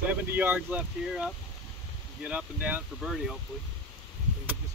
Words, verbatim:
seventy yards left here up. Get up and down for birdie, hopefully.